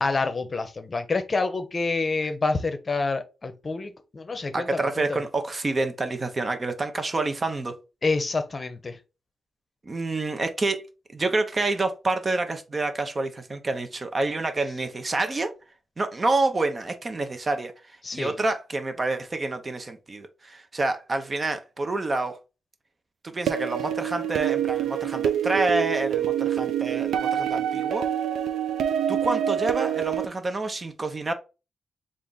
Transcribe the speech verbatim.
a largo plazo? En plan, ¿crees que algo que va a acercar al público? No, no sé. ¿A qué te refieres con occidentalización? ¿A que lo están casualizando? Exactamente. Mm, es que yo creo que hay dos partes de la, de la casualización que han hecho. Hay una que es necesaria, no, no buena, es que es necesaria. Sí. Y otra que me parece que no tiene sentido. O sea, al final, por un lado, tú piensas que en los Monster Hunter, en plan, el Monster Hunter tres, en el Monster Hunter, los Monster Hunter antiguos, ¿tú cuánto llevas en los Monster Hunter nuevos sin cocinar